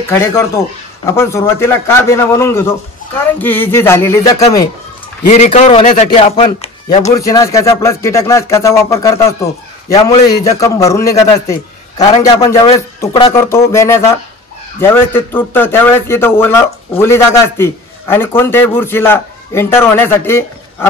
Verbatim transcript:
खडे करतो आपण सुरुवातीला का बिना बनवून घेतो, कारण की ही जी झालेली जखम आहे ही रिकवर होण्यासाठी आपण या बुरशीनाशकाचा प्लस कीटकनाशकाचा वापर करत असतो। यामुळे ही जखम भरून निघत असते, कारण की आपण ज्यावेळेस तुकडा करतो बेण्याचा, ज्यावेळेस ते तुटतं त्यावेळेस इथं ओला ओली जागा असते आणि कोणत्याही बुरशीला एंटर होण्यासाठी